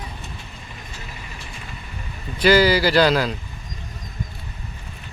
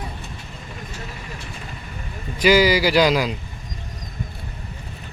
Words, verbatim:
Jai Gajanan.